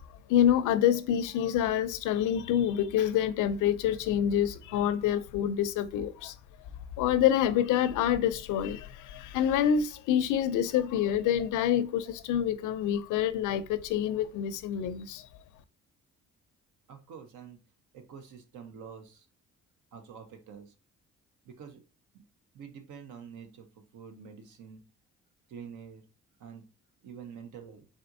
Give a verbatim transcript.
You know, other species are struggling too because their temperature changes or their food disappears or their habitat are destroyed. And when species disappear, the entire ecosystem become weaker like a chain with missing links. Of course, and ecosystem loss also affect us because we depend on nature for food, medicine, clean air, and even mental health.